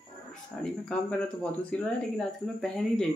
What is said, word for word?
साड़ी में काम करना तो बहुत मुश्किल हो रहा है, लेकिन आजकल मैं पहन ही लेती